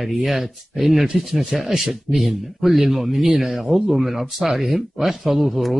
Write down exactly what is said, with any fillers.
الجاريات فإن الفتنة أشد بهن. كل المؤمنين يغضوا من أبصارهم ويحفظوا فروجهم